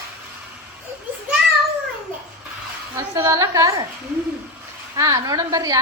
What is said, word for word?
ಮಸ್ತ್ ಅದಲ್ಲ ಕಾರ್. ಹಾ ನೋಡಮ್ ಬರ್ರಿ.